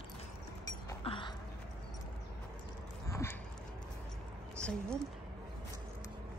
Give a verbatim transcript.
Ah. So yun.